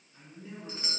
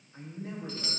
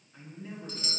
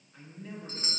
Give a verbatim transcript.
I never got